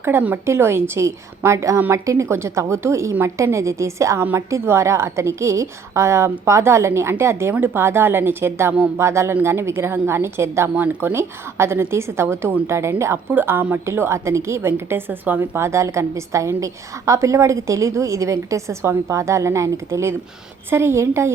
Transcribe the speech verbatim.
అక్కడ మట్టిలోంచి మట్టిని కొంచెం తవ్వుతూ ఈ మట్టి అనేది తీసి ఆ మట్టి ద్వారా అతనికి పాదాలని అంటే ఆ దేవుడి పాదాలని చేద్దాము, పాదాలను కానీ విగ్రహం కానీ చేద్దాము అనుకొని అతను తీసి తవ్వుతూ ఉంటాడండి. అప్పుడు ఆ మట్టిలో అతనికి వెంకటేశ్వర స్వామి పాదాలు కనిపిస్తాయండి. ఆ పిల్లవాడికి తెలీదు ఇది వెంకటేశ్వర స్వామి పాదాలని, ఆయనకి తెలీదు. సరే ఏంటా